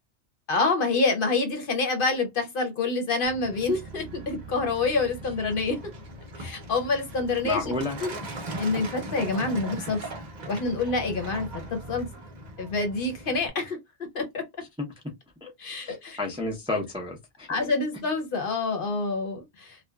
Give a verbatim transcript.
آه، ما هي ما هي دي الخناقة بقى اللي بتحصل كل سنة ما بين القهراوية والإسكندرانية. هُم الإسكندرانية معقولة! شايفين إن الفتة يا جماعة من غير صلصة، وإحنا نقول لأ يا جماعة الفتة بصلصة، فدي خناقة. عشان الصلصة بس. عشان الصلصة آه، آه.